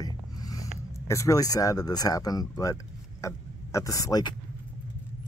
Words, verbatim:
It's really sad that this happened, but at, at this, like,